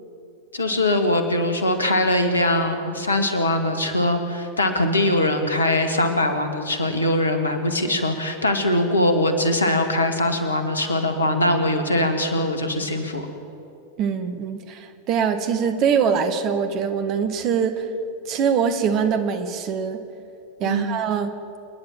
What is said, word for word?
就是我比如说开了一辆三十万的车，但肯定有人开三百万的车，也有人买不起车。但是如果我只想要开三十万的车的话，那我有这辆车，我就是幸福。嗯嗯，对啊，其实对于我来说，我觉得我能吃吃我喜欢的美食，然后